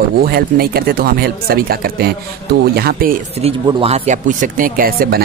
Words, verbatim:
और वो हेल्प नहीं करते तो हम हेल्प सभी का करते हैं। तो यहाँ पे सीरीज बोर्ड वहाँ से आप पूछ सकते हैं कैसे बना